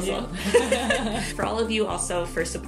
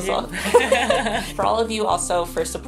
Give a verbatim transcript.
For all of you also for supporting